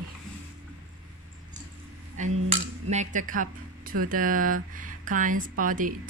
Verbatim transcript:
and make the cup to the client's body